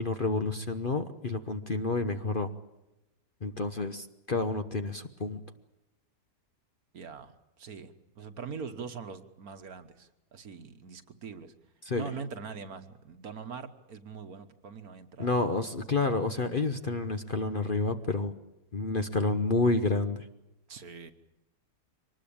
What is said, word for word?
lo revolucionó y lo continuó y mejoró. Entonces, cada uno tiene su punto. Ya, sí. O sea, para mí los dos son los más grandes, así, indiscutibles. Sí. No, no entra nadie más. Don Omar es muy bueno, pero para mí no entra. No, o s- claro, o sea, ellos están en un escalón arriba, pero un escalón muy grande. Sí.